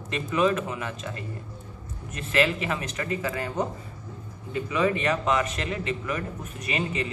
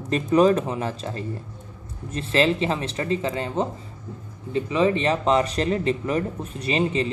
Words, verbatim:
Diploid होना चाहिए। जिस सेल की हम स्टडी कर रहे हैं वो डिप्लॉयड या पार्शियली डिप्लॉयड उस जीन के लिए